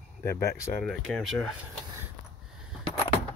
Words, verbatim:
that back side of that camshaft.